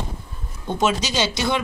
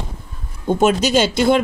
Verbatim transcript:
উপর দিকে একটি ঘর